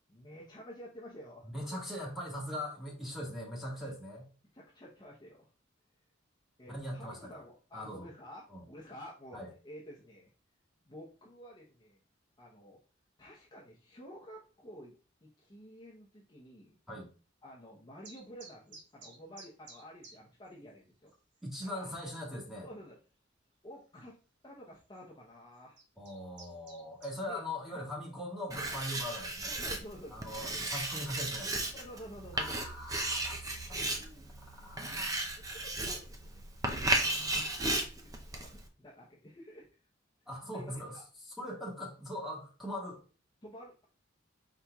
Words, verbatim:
めちゃめちゃやってましたよ。めちゃくちゃやっぱりさすが、め一緒ですね。めちゃくちゃですね。めちゃくちゃやってましたよ。えっと、何やってましたか？川島さんも、あ、あ、どう僕ですぞ。か僕ですかうん。もう、はい。えっとですね、僕はですね、あの、確かね、小学校いちねんの時に、はい。あの、マリオブラザーズ、あの、マリ、あの、あれですよ、あの、二人でやるやつですよ。一番最初のやつですね。そうそうそう。を買ったのがスタートかな。おー。え、それはあで、の、いわゆるファミコンのブマリオブラザーですね。そうです、そうです、そうです。あの、タッチにカセットのやつ。そうそうそうそうそうそう。あれ、えすべてがあるんですよね。だだけ。あ、そうなんですか。で、それはなんか、そう、あ、止まる。止まる。